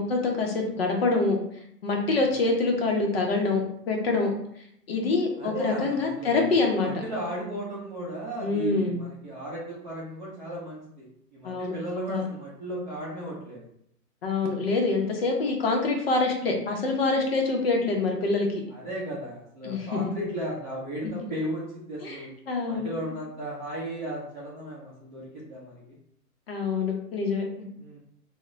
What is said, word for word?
మొక్కలతో కాసేపు గడపడం, మట్టిలో చేతులు, కాళ్ళు తగలడం, పెట్టడం ఇది ఒక అదే రకంగా ఈ థెరపీ ఈ అన్నమాట. మట్టిలో ఆడుకోవటం గూడా అది హ్మ్. మనకి ఆరోగ్యపరంగా గూడా చాలా మంచిది. ఈ మధ్య అవును. పిల్లల్ని గూడా అవును. అసలు మట్టిలోకి ఆడనివ్వట్లేదు. అవును. లేదు ఎంతసేపు ఈ కాంక్రీట్ ఫారెస్ట్‌లే. అసలు ఫారెస్ట్‌లే చూపియట్లేదు మరి పిల్లలకి. అదే గదా! అసలు కాంక్రీట్‌లే అంట. ఆ వేడి తప్ప ఏమొచ్చిద్ది అసలు? అవును. మట్టిలో ఉన్నంత హాయి, ఆ చల్లదనం అసలు దొరికిద్దా మనకి? అవును. నిజమే. హ్మ్.